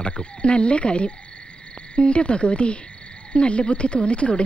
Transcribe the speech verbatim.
നടക്കും. നല്ല കാര്യം. എന്റെ ഭഗവതി നല്ല ബുദ്ധി തോന്നിച്ചു തുടങ്ങി.